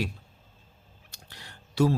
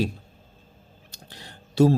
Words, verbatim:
तुम